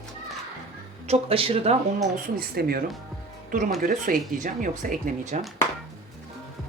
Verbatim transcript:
Çok aşırı da unlu olsun istemiyorum. Duruma göre su ekleyeceğim, yoksa eklemeyeceğim.